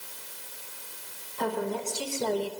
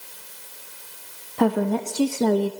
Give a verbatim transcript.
Hover next to slowly.